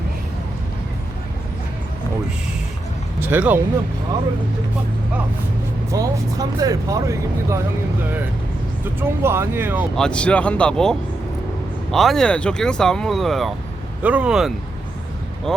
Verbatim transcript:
오이씨. 제가 오면 바로 이렇게 빡. 어? 삼 대 일 바로 이깁니다 형님들. 저 쫀 거 아니에요. 아 지랄 한다고? 아니에요. 저 갱스 안 묻어요 여러분.